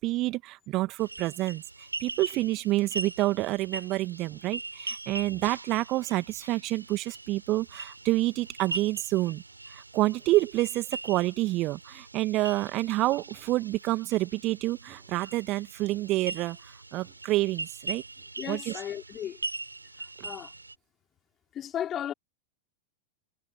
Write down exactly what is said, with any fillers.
speed, not for presence. People finish meals without uh, remembering them, right? And that lack of satisfaction pushes people to eat it again soon. Quantity replaces the quality here, and uh, and how food becomes repetitive rather than filling their uh, uh, cravings, right? What Yes, you I say? agree. Uh, despite all